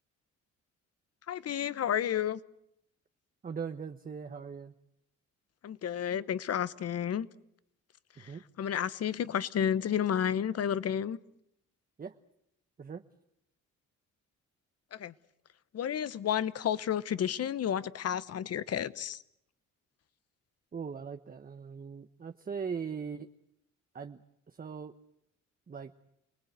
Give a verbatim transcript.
Hi, Beeb. How are you? I'm doing good, C. How are you? I'm good. Thanks for asking. hmm I'm gonna ask you a few questions if you don't mind. Play a little game. Yeah, for sure. Okay. What is one cultural tradition you want to pass on to your kids? Ooh, I like that. Um, I'd say I so like